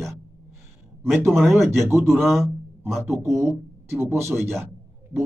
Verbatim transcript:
mais to mana yo je godoran matoko ti bo ponso ija